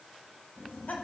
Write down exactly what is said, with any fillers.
(no speech)